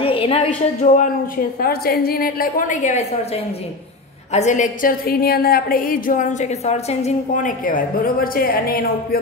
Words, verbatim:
એના વિશે જોવાનું છે। સર્ચ એન્જિન એટલે કોને કહેવાય? Search engine. આજે લેક્ચર થ્રી ની અંદર આપણે એ જ જોવાનું છે કે સર્ચ એન્જિન કોને કહેવાય, બરોબર છે, અને એનો ઉપયોગ